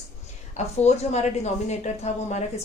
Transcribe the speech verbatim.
अब फोर जो हमारा डिनोमिनेटर था वो हमारा